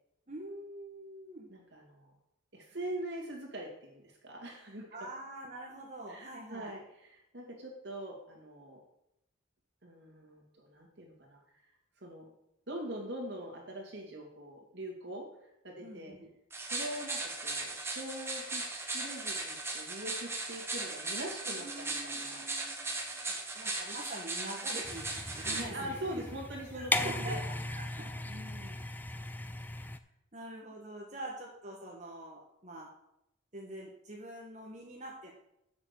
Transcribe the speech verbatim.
うーん。なんかあの、SNS 疲れっていうんですか？なんか、ああ、なるほど。はいはい。はい。なんかちょっとあの、うーんと、なんていうのかな、その、どんどんどんどん新しい情報、流行が出て、うんうん。それをなんかこう、消費しきれずにこう入浴していくのが虚しくなったみたいな。なんかまさに今食べてるああ、そうです。ほんとにその感じで。うーん。なるほど。じゃあちょっとその、まあ、全然自分の身になって